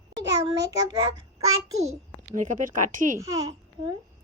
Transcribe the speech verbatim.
এটা মেকআপের কাঠি। মেকআপের কাঠি? হ্যাঁ।